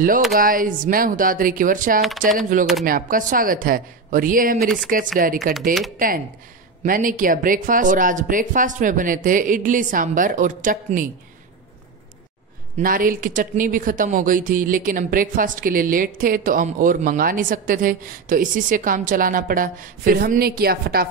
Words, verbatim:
Hello guys, मैं हूं दादरी की वर्षा, चैलेंज व्लॉगर में आपका स्वागत है। और ये है मेरी स्केच डायरी का डे टेन। मैंने किया ब्रेकफास्ट और आज ब्रेकफास्ट में बने थे इडली सांभर और चटनी। नारियल की चटनी भी खत्म हो गई थी, लेकिन हम ब्रेकफास्ट के लिए लेट थे तो हम और मंगा नहीं सकते थे, तो इसी से काम चलाना पड़ा। फिर हमने किया फटाफट